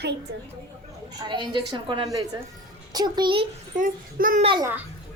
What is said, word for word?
खायचं. आणि इंजेक्शन कोणाला द्यायचं? चुकली मम्माला.